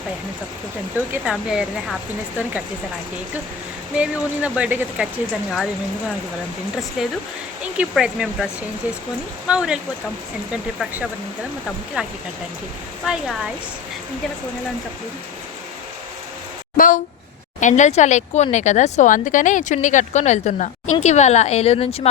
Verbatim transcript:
పైన success two K family అయ్యారనే హ్యాపీనెస్తో cut చేశాను ఆ కేక్. మేబీ ఓన్లీ నా బర్త్డేకి అయితే కట్ చేసాను కాదు, ఎందుకు నాకు ఇవ్వాలంత ఇంట్రెస్ట్ లేదు. ఇంక ఇప్పుడైతే మేము డ్రెస్ చేంజ్ చేసుకొని మా ఊరు వెళ్ళిపోతాం, ఎందుకంటే రక్షాబంధన్ కదా మా తమ్ముడికి రాఖీ కట్టడానికి. Bye guys. ఇంకేనా కోనేలా అని చెప్పలేదు బావు, ఎండలు చాలా ఎక్కువ ఉన్నాయి కదా, సో అందుకని చున్నీ కట్టుకొని వెళ్తున్నా. ఇంక ఇవాళ ఏలూరు నుంచి